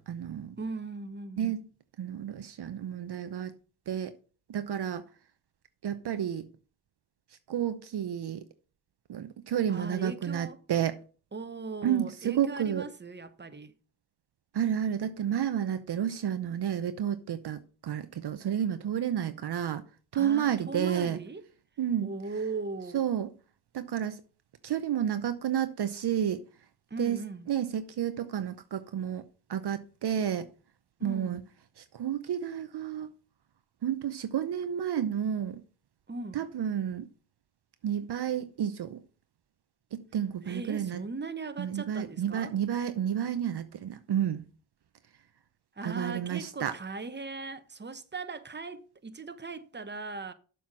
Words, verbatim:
あの、うんうんね、あのロシアの問題があって、だからやっぱり飛行機うん距離もああ、長くなっ影響、て、うん、おー、す影響ありまごくすやっぱり。あるある。だって前はだってロシアのね、上通ってたからけど、それが今通れないから、遠ああ、回り遠回で、り。うん、おおそう。だから距離も長くなったし、ー、うんうで、ん、ね、石油とかの価格も上がって、もううん、飛行機代が、ほんとよん、ごねんまえの多うん。分にばい以上、いってんごばいぐえー、らいになっ、そんなに上がっちゃったん2倍、2倍、ですか？にばい、にばいにはなってるな。うん。上がりああー、結構ました。大変。そしたら帰っ、一度帰ったら、